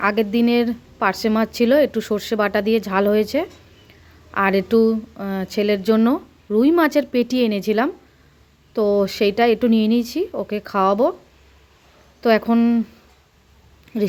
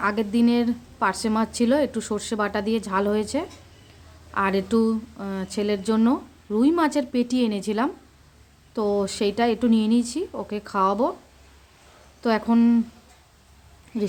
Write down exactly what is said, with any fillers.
আগের দিনের পার্শে মাছ ছিল, একটু সর্ষে বাটা দিয়ে ঝাল হয়েছে। আর একটু ছেলের জন্য রুই মাছের পেটি এনেছিলাম, তো সেইটা একটু নিয়ে নিয়েছি, ওকে খাওয়াবো। তো এখন